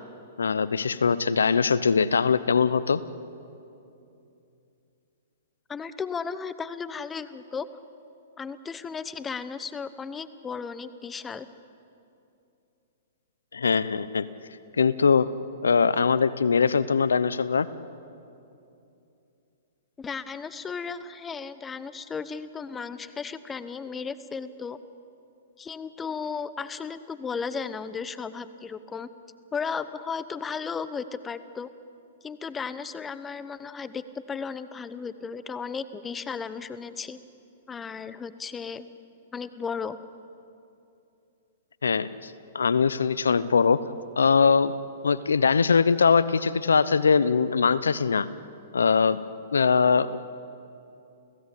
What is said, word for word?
বিশেষ করে হচ্ছে ডাইনোসর যুগে, তাহলে কেমন হতো? আমার তো মনে হয় তাহলে ভালোই হতো। আমি তো শুনেছি ডাইনোসর অনেক বড়, অনেক বিশাল। হ্যাঁ হ্যাঁ হ্যাঁ, কিন্তু আহ, আমাদের কি মেরে ফেলতো না ডাইনোসররা? ডাইনোসর, হ্যাঁ ডাইনোসর যেহেতু মাংসাশী প্রাণী মেরে ফেলতো, কিন্তু আসলে তো বলা যায় না ওদের স্বভাব কিরকম। ওরা হয়তো ভালো হইতে পারতো, কিন্তু ডাইনোসর আমার মনে হয় দেখতে পারলে অনেক ভালো হতো। এটা অনেক বিশাল আমি শুনেছি, আর হচ্ছে অনেক বড়। হ্যাঁ, আমিও শুনেছি অনেক বড়। আহ ডাইনোসরের কিন্তু আবার কিছু কিছু আছে যে উম, মাংসাশী না। আহ আহ,